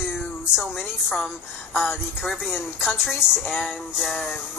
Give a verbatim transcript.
to so many from uh, the Caribbean countries, and uh,